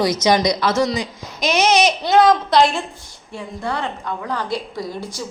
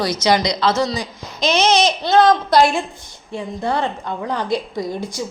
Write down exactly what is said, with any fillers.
ഒഴിച്ചാണ്ട് അതൊന്ന് ഏ നിങ്ങൾ ആ തൈല് എന്താ അവളാകെ പേടിച്ചു.